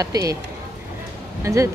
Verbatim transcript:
Ate eh. Andiyan.